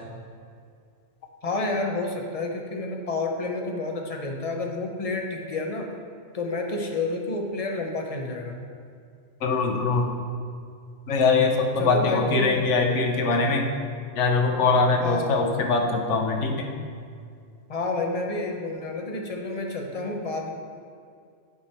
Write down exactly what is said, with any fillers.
हाँ यार, हो सकता है क्योंकि मतलब पावर प्ले में तो बहुत अच्छा खेलता है। अगर वो प्लेयर टिक गया ना, तो मैं तो श्योर हूँ कि वो प्लेयर लंबा खेल जाएगा। जरूर जरूर। नहीं यार, ये सब तो चलो बातें भाई होती तो। रहेंगी आईपीएल के बारे में। यार मेरे को कॉल आ रहा है दोस्त का, हाँ उससे बात करता हूँ मैं, ठीक है। हाँ भाई, मैं भी यही बोलने वाला था कि चलो मैं चलता हूँ बाद